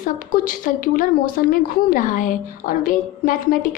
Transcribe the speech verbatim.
सब कुछ circular motion में घूम रहा है और वे मैथमेटिकल